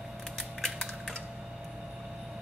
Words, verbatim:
(no speech)